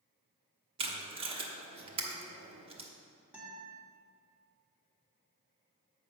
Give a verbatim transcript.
(no speech)